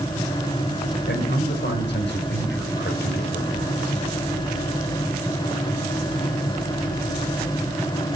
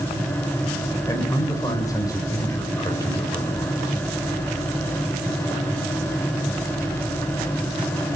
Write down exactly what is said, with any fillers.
An undefined sense of danger crept into Frederick's.